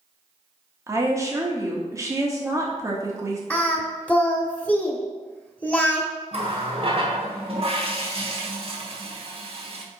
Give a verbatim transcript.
I assure you, she is not perfectly. Apple seed, like